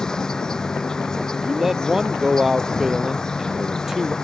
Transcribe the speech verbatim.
You let one go out failing and there were two